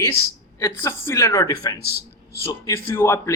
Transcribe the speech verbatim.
is it's a fill and defense. So if you are playing